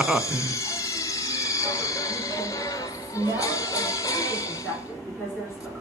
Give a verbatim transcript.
No, because there's